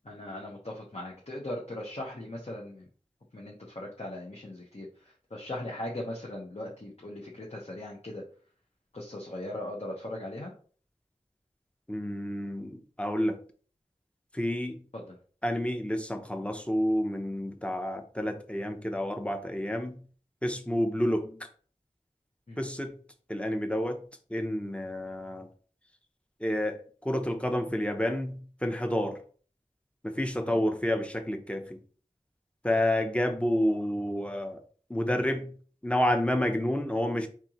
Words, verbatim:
انا انا متفق معاك. تقدر ترشح لي مثلا، بحكم ان انت اتفرجت على انيميشنز كتير، ترشح لي حاجه مثلا دلوقتي بتقول لي فكرتها سريعا كده، قصه صغيره اقدر اتفرج عليها؟ أمم، اقول لك. في اتفضل. انمي لسه مخلصه من بتاع ثلاث ايام كده او اربع ايام، اسمه بلو لوك. مهم. قصة الانمي دوت ان آه، آه، كرة القدم في اليابان في انحدار، مفيش تطور فيها بالشكل الكافي. فجابوا آه، مدرب نوعا ما مجنون، هو مش